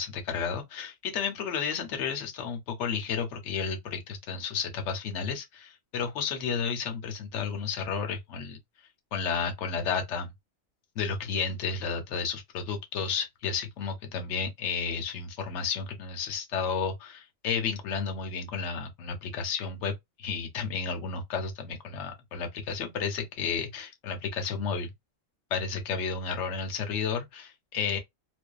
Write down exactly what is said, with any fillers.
bastante cargado. Y también porque los días anteriores estaba un poco ligero porque ya el proyecto está en sus etapas finales, pero justo el día de hoy se han presentado algunos errores con el- con la, con la data de los clientes, la data de sus productos y así como que también eh, su información que nos ha estado eh, vinculando muy bien con la, con la aplicación web y también en algunos casos también con la, con la aplicación. Parece que con la aplicación móvil parece que ha habido un error en el servidor. eh,